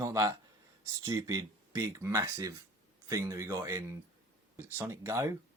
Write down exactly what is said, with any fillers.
Not that stupid, big, massive thing that we got in was it Sonic Go?